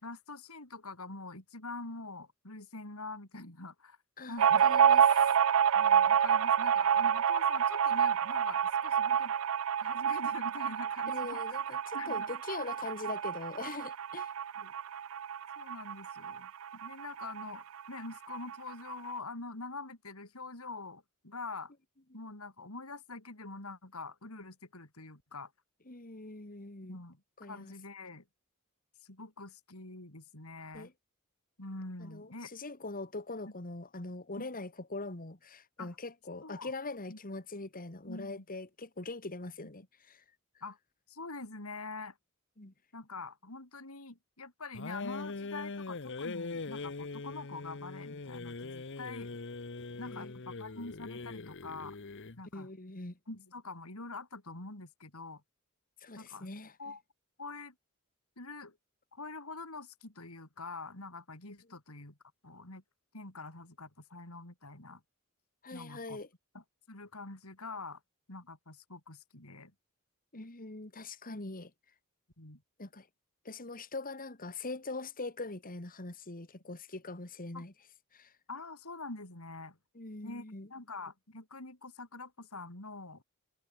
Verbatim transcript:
ラストシーンとかがもう一番もう、涙腺が、みたいなうん。感じです。うん、わかります。なんか、あの、お父さん、ちょっとね、なんか少しボケてるみたいな感じで。うん、なんかちょっと不器用な感じだけど。そうそうなんですよ。で、なんかあの、ね、息子の登場をあの眺めてる表情が、もうなんか思い出すだけでもなんかうるうるしてくるというか、うーん、うん、わかり感まじす。で、すごく好きですね。え、うあん。の、主え、人公の男の子の、あの、折れない心も、あの、あ、結構そう。諦めない気持ちみたいなうもらえん。て、結構元気出ますよね。あ、そうですね。うん。なんか、本当に、やっぱりね、あの時代とか特になんか男の子がバレエみたいのって絶対、なんかやっぱバカにされたりとか、なんうんうか、んうん。演出とかもいろいろあったと思うんですけど、そうなんか、そですね。こを超える、超えるほどの好きというか、なんかやっぱギフトというか、こうね、天から授かった才能みたいなはいのがこう、はい。する感じが、なんかやっぱすごく好きで、うーん、確かに。うん、なんか、私も人がなんか成長していくみたいな話結構好きかもしれないです。ああ、そうなんですね。うね、ーん。なんか逆にこう桜子さんの